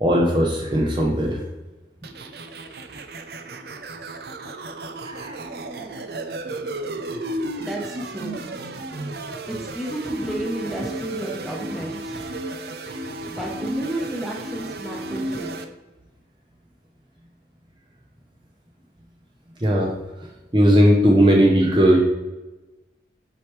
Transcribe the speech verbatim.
all of us in some way. That's true. It's easy to blame industries or governments, but individual actions matter too. Yeah, using too many vehicle